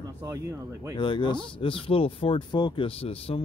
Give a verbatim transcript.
I saw you and I was like, wait, like huh? this this little Ford Focus is some